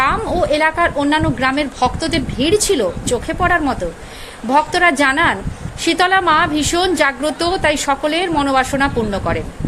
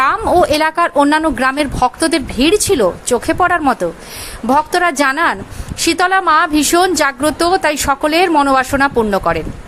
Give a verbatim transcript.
গ্রাম ও এলাকার অন্যান্য গ্রামের ভক্তদের ভিড় ছিল চোখে পড়ার মতো। ভক্তরা জানান, শীতলা মা ভীষণ জাগ্রত, তাই সকলের মনোবাসনা পূর্ণ করেন।